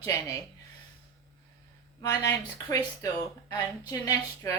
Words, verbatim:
Jenny. My name's Crystal, and Genestra